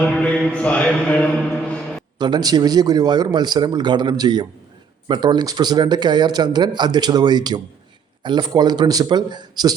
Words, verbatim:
നടൻ ശിവജി ഗുരുവായൂർ മത്സരം ഉദ്ഘാടനം ചെയ്യും. മെട്രോലിങ്ക്സ് പ്രസിഡന്റ് കെ ആർ ചന്ദ്രൻ അധ്യക്ഷത വഹിക്കും. L F college principal sister